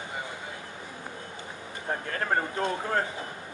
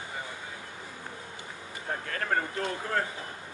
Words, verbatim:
Can't get in the middle door, can we?